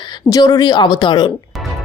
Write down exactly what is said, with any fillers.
জরুরি অবতরণ।